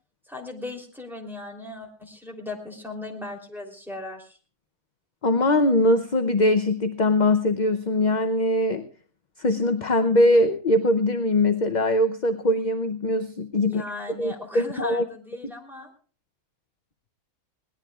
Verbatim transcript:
Sadece değiştir beni yani. Aşırı bir depresyondayım. Belki biraz işe yarar. Ama nasıl bir değişiklikten bahsediyorsun? Yani saçını pembe yapabilir miyim mesela? Yoksa koyuya mı gitmiyorsun? Gitmek Yani o istiyorsun? kadar da değil ama